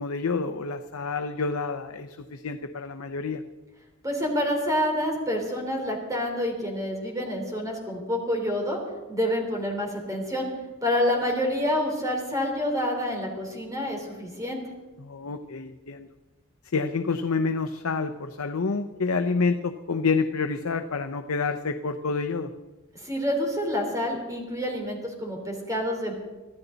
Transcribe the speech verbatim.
de yodo o la sal yodada es suficiente para la mayoría? Pues embarazadas, personas lactando y quienes viven en zonas con poco yodo deben poner más atención. Para la mayoría, usar sal yodada en la cocina es suficiente. Ok, entiendo. Si alguien consume menos sal por salud, ¿qué alimentos conviene priorizar para no quedarse corto de yodo? Si reduces la sal, incluye alimentos como pescados de